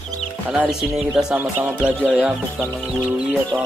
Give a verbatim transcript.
Karena di sini kita sama-sama belajar ya, bukan menggurui atau